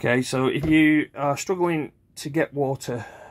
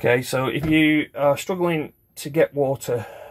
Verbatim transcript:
Okay, so if you are struggling to get water